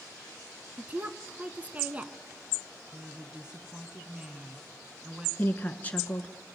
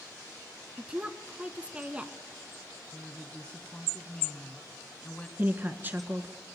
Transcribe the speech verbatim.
I do not quite despair yet. He was a disappointed man. And when Kennicott chuckled.